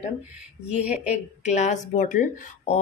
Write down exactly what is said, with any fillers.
ये है एक ग्लास बॉटल और